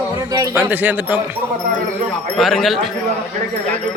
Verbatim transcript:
வந்து சேர்ந்துட்டோம் பாருங்கள்.